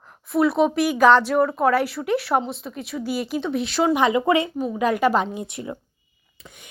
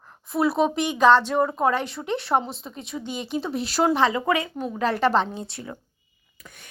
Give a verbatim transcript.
ফুলকপি, গাজর, কড়াইশুঁটি সমস্ত কিছু দিয়ে কিন্তু ভীষণ ভালো করে মুগ ডালটা বানিয়েছিল।